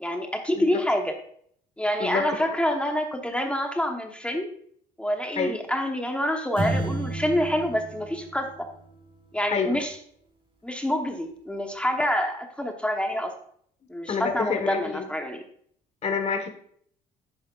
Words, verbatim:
يعني اكيد ليه بالظبط حاجه. يعني انا بالظبط كده. فاكره ان انا كنت دايما اطلع من الفيلم والاقي ايوه اهلي يعني وانا صغيره يقولوا الفيلم حلو بس مفيش قصه، يعني ايوه مش مش مجزي، مش حاجه ادخل اتفرج عليها اصلا، مش انا حاسه بتفق مهتمه ان معاكي اتفرج عليها. انا معاكي